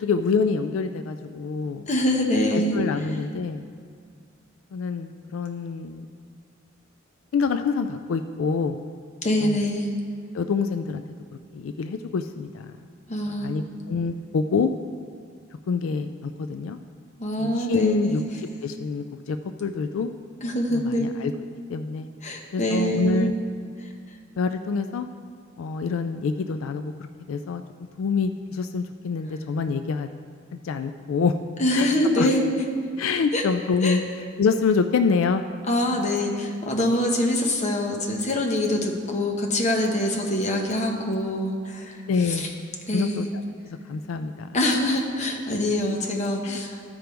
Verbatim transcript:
두 개 우연히 연결이 돼 가지고 말씀을 네. 나눴는데 저는 그런 생각을 항상 갖고 있고 어 네네. 여동생들한테도 그렇게 얘기를 해 주고 있습니다. 많이 아. 본 보고 겪은 게 많거든요. 한 아 쉰, 네네. 육십 되신 국제 커플들도 제가 많이 네. 알고 있기 때문에 그래서 오늘 네. 대화를 통해서 어 이런 얘기도 나누고 그렇게 돼서 쪼끔 도움이 되셨으면 좋겠는데 저만 얘기하 하지 않고 네. 좀 도움이 되셨으면 좋겠네요. 아 네. 아 너무 재밌었어요. 좀 새로운 얘기도 듣고 가치관에 대해서도 이야기하고 네. 공감도 잘 네. 해 주셔서 감사합니다. 아니에요. 제가